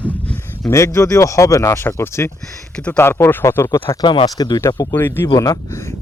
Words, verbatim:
মেঘ যদিও হবে না আশা করছি, কিন্তু তারপরও সতর্ক থাকলাম আজকে দুইটা পুকুরেই দিব না,